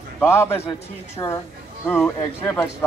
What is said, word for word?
Bob is a teacher who exhibits the